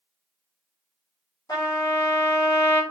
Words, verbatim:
(no speech)